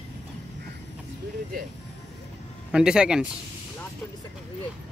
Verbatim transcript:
Speed with twenty seconds. Last twenty seconds.